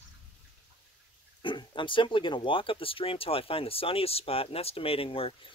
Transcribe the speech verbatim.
I'm simply going to walk up the stream till I find the sunniest spot, and estimating where